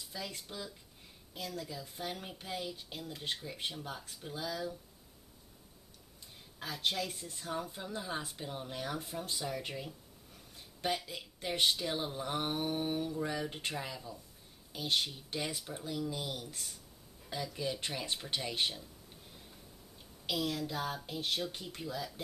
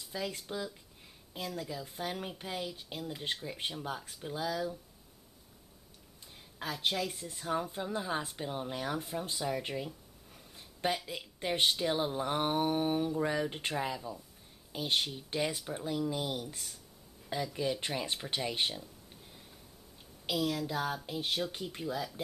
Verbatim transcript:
Facebook and the GoFundMe page in the description box below. Uh, Chase is home from the hospital now and from surgery, but it, there's still a long road to travel, and she desperately needs a good transportation. And, uh, and she'll keep you updated.